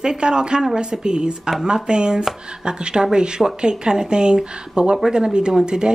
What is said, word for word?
They've got all kind of recipes, uh, muffins, like a strawberry shortcake kind of thing. But what we're going to be doing today